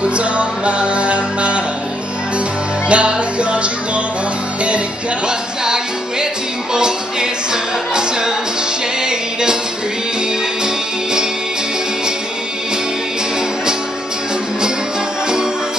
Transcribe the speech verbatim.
was on my mind. Not a country one of any kind. What are you waiting for? It's a certain shade of green.